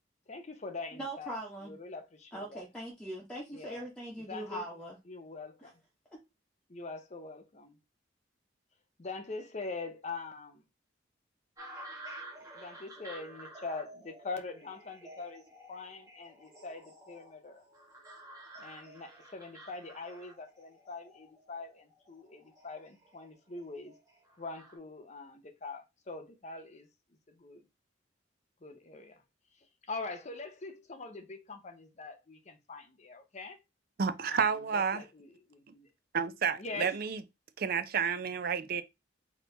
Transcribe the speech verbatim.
Thank you for that No insight. We problem. really appreciate that. Okay, thank you. Thank you for Yeah, everything you do, Dante, Howard. you're welcome. You are so welcome. Dante said, um, Dante said in the chat, Decatur, downtown Decatur is prime and inside the perimeter. And ni- seventy-five, the highways are seventy-five, eighty-five, and two eighty-five and twenty freeways run through uh, DeKalb. So DeKalb is is a good good area. All right, so let's see some of the big companies that we can find there. Okay, Uh, How, um, just uh, like we, we did it. I'm sorry. Let Yes. me, can I chime in right there?